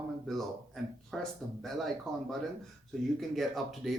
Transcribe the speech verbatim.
comment below and press the bell icon button so you can get up to date